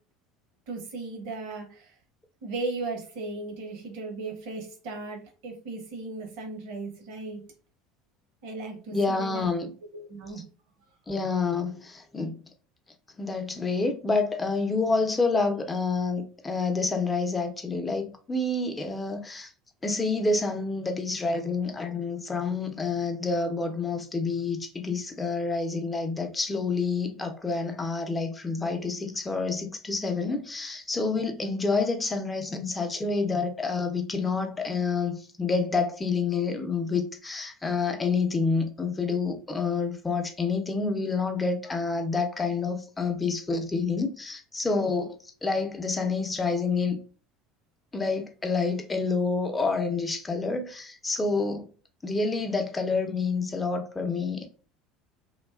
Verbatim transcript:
to see the way you are saying it, it will be a fresh start if we seeing the sunrise, right? I like to see that as Yeah, now. yeah, that's great. But uh, you also love um uh, the sunrise actually. Like we uh, see the sun that is rising, and from uh, the bottom of the beach, it is uh, rising like that slowly up to an hour, like from five to six or six to seven. So we'll enjoy that sunrise in such a way that uh, we cannot um get that feeling uh, with uh, anything. If we do uh, watch anything, we will not get uh, that kind of uh, peaceful feeling. So, like the sun is rising in like a light yellow orangish color. So, really, that color means a lot for me.